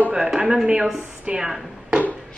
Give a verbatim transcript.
Good. I'm a male stan.